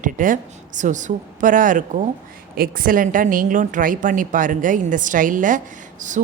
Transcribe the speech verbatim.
விட்டுட்டு ஸோ சூப்பராக இருக்கும். எக்ஸலண்ட்டாக நீங்களும் ட்ரை பண்ணி பாருங்கள். இந்த ஸ்டைலில் சூ